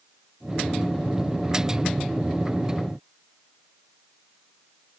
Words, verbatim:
(no speech)